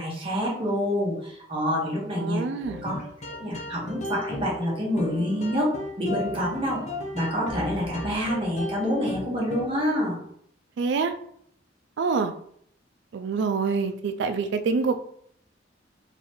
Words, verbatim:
lại khác luôn. Ờ, thì lúc này nha, Ừm. có nha, hổng phải bạn là cái người duy nhất bị bệnh phẩm đâu, mà có thể là cả ba mẹ, cả bố mẹ của mình luôn á. Thế á? Ờ, đúng rồi, thì tại vì cái tính của